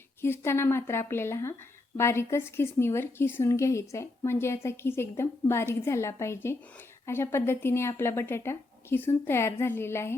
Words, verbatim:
खिसताना मात्र आपल्याला हा बारीकच खिसणीवर खिसून घ्यायचा आहे, म्हणजे याचा खिस एकदम बारीक झाला पाहिजे। अशा पद्धतीने आपला बटाटा खिसून तयार झालेला आहे।